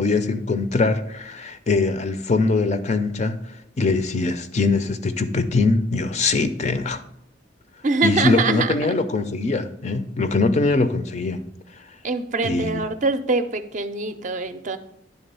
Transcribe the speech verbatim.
podías encontrar eh, al fondo de la cancha y le decías, ¿tienes este chupetín? Yo, sí, tengo. Y lo que no tenía lo conseguía, ¿eh? Lo que no tenía lo conseguía. Y Emprendedor desde pequeñito, entonces.